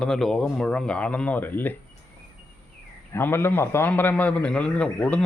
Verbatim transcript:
പെട്ടെന്ന് ലോകം മുഴുവൻ കാണുന്നവരല്ലേ. ഞാൻ വല്ലതും വർത്തമാനം പറയാൻ പറയുമ്പോൾ നിങ്ങളിങ്ങനെ ഓടുന്നു.